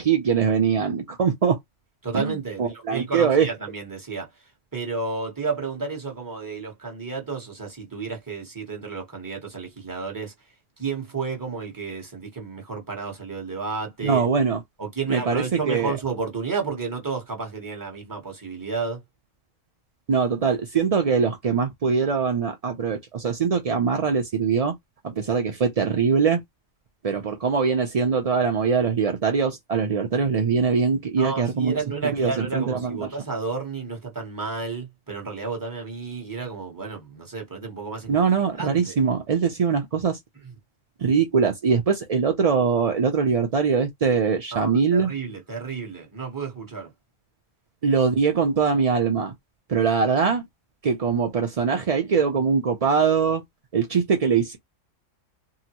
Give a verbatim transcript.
quienes venían, como... Totalmente, como de lo que él conocía también decía. Pero te iba a preguntar eso como de los candidatos, o sea, si tuvieras que decir dentro de los candidatos a legisladores, ¿quién fue como el que sentís que mejor parado salió del debate? No, bueno. ¿O quién me aprovechó que... mejor su oportunidad? Porque no todos capaz que tienen la misma posibilidad. No, total. Siento que los que más pudieron aprovechar, o sea, siento que a Marra le sirvió, a pesar de que fue terrible, pero por cómo viene siendo toda la movida de los libertarios, a los libertarios les viene bien que ir a quedar como era, no era, claro, era como si votás a Dorni no está tan mal, pero en realidad votame a mí, y era como, bueno, no sé, ponete un poco más en No, no, rarísimo. Él decía unas cosas ridículas. Y después el otro, el otro libertario, este Yamil. No, terrible, terrible. No pude escuchar. Lo odié con toda mi alma. Pero la verdad que como personaje ahí quedó como un copado. El chiste que le hice